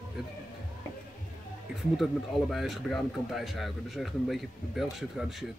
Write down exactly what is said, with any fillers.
Het, ik vermoed dat het met allebei is gebruikt met kantijsuiker. Dus echt een beetje Belgische traditie,